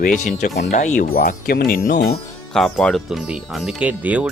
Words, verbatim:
ద్వేషించకుండా ఈ వాక్యము నిన్ను కాపాడుతుంది. అందుకే దేవుడు